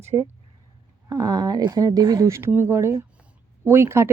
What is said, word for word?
আর এখানে দেবী দুষ্টুমি করে ওই খাটে